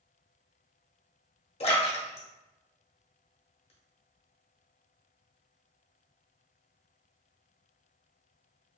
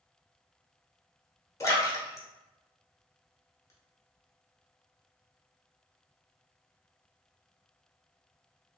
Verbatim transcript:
(no speech)